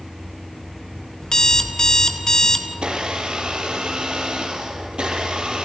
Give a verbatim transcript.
(no speech)